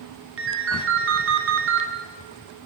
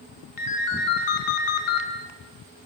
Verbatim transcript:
(no speech)